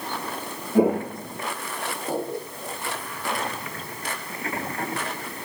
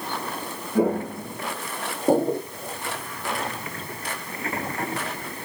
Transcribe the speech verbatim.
(no speech)